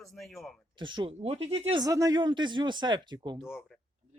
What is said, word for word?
знайомитись. Ти що? От ідіть знайомитись з його септиком. Добре.